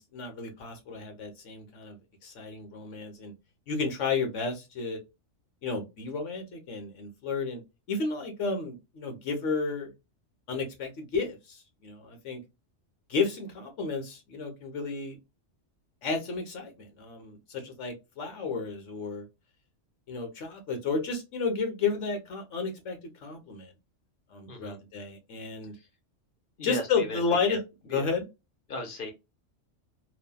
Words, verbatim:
it's not really possible to have that same kind of exciting romance, and you can try your best to, you know, be romantic and and flirt and even like um, you know, give her unexpected gifts. You know, I think gifts and compliments, you know, can really add some excitement, um, such as like flowers or you know chocolates, or just you know give give her that com- unexpected compliment um, throughout Mhm. the day, and just Yes, the, maybe the I think, yeah, lightest. Go yeah. ahead. I would say